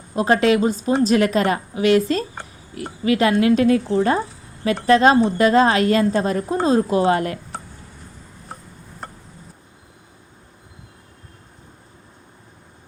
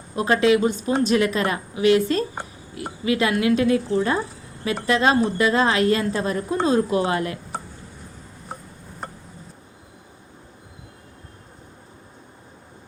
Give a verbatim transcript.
ఒక table spoon జీలకర్ర వేసి వీటన్నింటినీ కూడా మెత్తగా ముద్దగా అయ్యేంత వరకు నూరుకోవాలి.